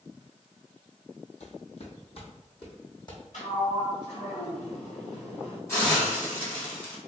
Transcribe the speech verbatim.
(no speech)